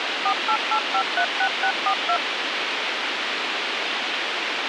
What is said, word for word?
(no speech)